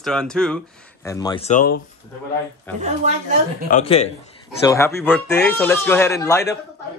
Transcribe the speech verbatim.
Antu and myself. Okay, so happy birthday. So let's go ahead and light up